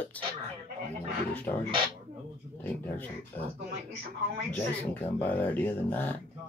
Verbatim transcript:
And we'll get it started. I think there's a, uh, Jason come by there the other night.